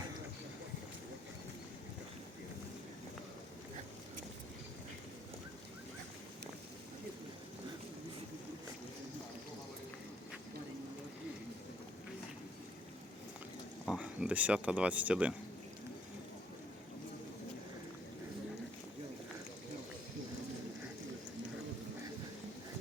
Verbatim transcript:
О, десята двадцять один.